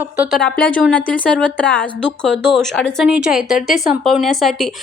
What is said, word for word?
शकतो. तर आपल्या जीवनातील सर्व त्रास, दुःख, दोष, अडचणी जे आहेत तर ते संपवण्यासाठी